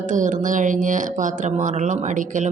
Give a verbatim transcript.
തീർന്നു കഴിഞ്ഞ് പാത്രം മോറലും അടിക്കലും